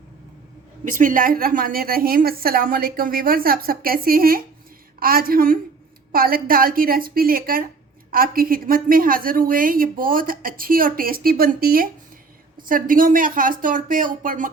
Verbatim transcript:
बिस्मिल्लाहिर्रहमानिर्रहीम। अस्सलाम वालेकुम व्यूवर्स, आप सब कैसे हैं। आज हम पालक दाल की रेसिपी लेकर आपकी खिदमत में हाज़िर हुए हैं। ये बहुत अच्छी और टेस्टी बनती है। सर्दियों में ख़ास तौर पे ऊपर